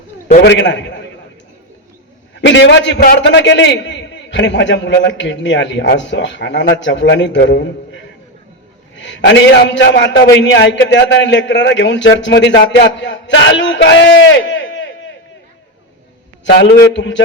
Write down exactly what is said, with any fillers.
बरोबर की नाही? मी देवाची प्रार्थना केली आणि माझ्या मुलाला किडनी आली, असं हानाना चपलानी धरून. आणि आमच्या माता बहिणी ऐकत्यात आणि लेकराला घेऊन चर्च मध्ये जात्यात. चालू काय चालू आहे तुमच्या